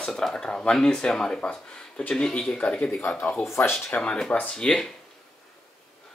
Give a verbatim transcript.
सत्रह अठारह उन्नीस है हमारे पास। तो चलिए एक एक करके दिखाता हूँ। फर्स्ट है हमारे पास ये